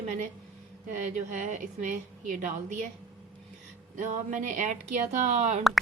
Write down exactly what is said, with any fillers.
मैंने जो है इसमें ये डाल दिया है। मैंने ऐड किया था